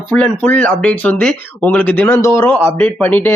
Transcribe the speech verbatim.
full and full updates வந்து உங்களுக்கு தினந்தோறும் அப்டேட் பண்ணிட்டே